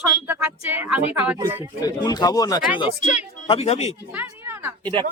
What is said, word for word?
খাচ্ছে আমি খাওয়াচ্ছি। ফুল খাবো না? চলো খাবি খাবি এটা